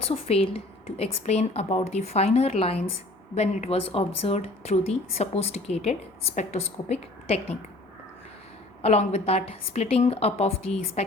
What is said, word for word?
also failed to explain about the finer lines when it was observed through the sophisticated spectroscopic technique. Along with that, splitting up of the spectrum